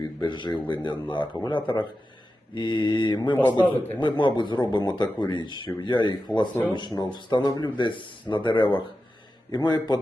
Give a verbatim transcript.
без живлення на акумуляторах. І ми, мабуть, ми, мабуть, зробимо таку річ. Я їх власноручно встановлю десь на деревах. І ми